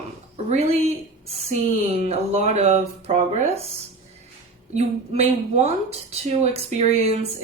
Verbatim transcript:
really seeing a lot of progress. You may want to experience